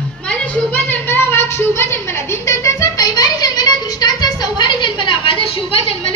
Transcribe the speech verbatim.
माझा शुभ जन्मला वाघ शुभ जन्मला दिन दत्ताचा कैवारी जन्मला दृष्टांचा सौहारी जन्मला माझा शुभ जन्मला